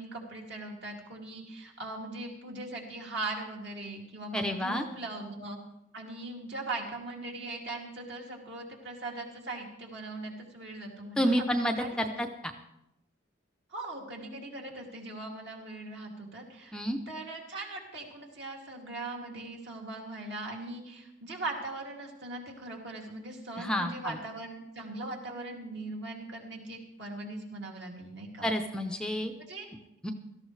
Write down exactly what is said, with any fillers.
कपडे चढवतात, कोणी अ, म्हणजे पूजेसाठी हार वगैरे किंवा मग अरे वाह! धूप लावणं आणि ज्या बायका मंडळी आहे त्यांचं तर सगळं ते प्रसादाचं साहित्य बनवण्यातच वेळ जातो तुम्ही म्हणा. पण मदत आणि करतात का? हो, कधी-कधी करत असते जेव्हा मला वेळ राहतो तर. हं. तर अ, छान वाटतं एकूणच या सगळ्यामध्ये सहभाग व्हायला आणि जे वातावरण असतं ना, ते खरोखरच म्हणजे सण हां, म्हणजे हां. वातावरण चांगलं वातावरण निर्माण करण्याची एक पर्वणीच म्हणावं लागेल, नाही का? खरंच म्हणजे म्हणजे हं,